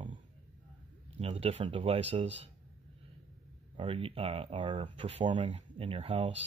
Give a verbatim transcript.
Um, you know, the different devices are uh, are performing in your house.